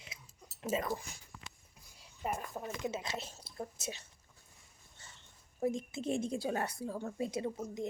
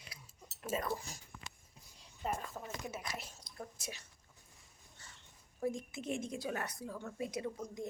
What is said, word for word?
দেখো দাঁড়া তোমাদেরকে দেখাই হচ্ছে। ওই দিক থেকে এইদিকে চলে আসলো আমার পেটের উপর দিয়ে।